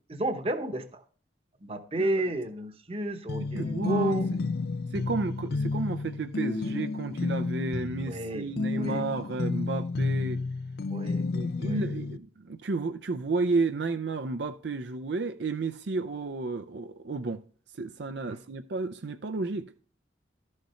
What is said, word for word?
Ils ont vraiment des stars. Mbappé, Vinicius, Ouais, Rodrygo. c'est c'est comme, c'est comme en fait le P S G quand il avait Messi, Oui, oui, Neymar, euh, Mbappé. oui, oui. Il- il- tu, vo- tu voyais Neymar, Mbappé jouer et Messi au, au, au banc. C'est- Ça n'a- ce n'est pas, ce n'est pas logique.